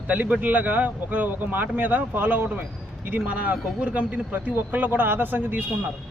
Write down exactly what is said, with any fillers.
తల్లి బిడ్డలాగా ఒక ఒక మాట మీద ఫాలో అవడమే. ఇది మన కొవ్వూరు కమిటీని ప్రతి ఒక్కళ్ళు కూడా ఆదర్శంగా తీసుకుంటున్నారు.